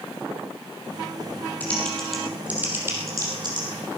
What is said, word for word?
(no speech)